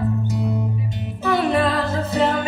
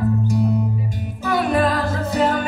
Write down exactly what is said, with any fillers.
On a refermé.